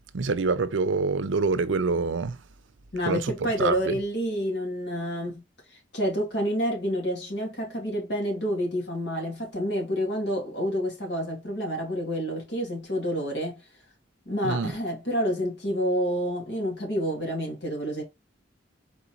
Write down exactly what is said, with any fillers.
mi saliva proprio il dolore, quello No, non perché poi i dolori sopportabile. lì non... cioè toccano i nervi, non riesci neanche a capire bene dove ti fa male. Infatti a me pure quando ho avuto questa cosa, il problema era pure quello, perché io sentivo dolore, ma Mm. eh, però lo sentivo, io non capivo veramente dove lo sentivo.